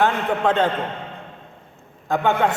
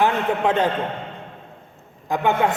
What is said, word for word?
kepadaku, apakah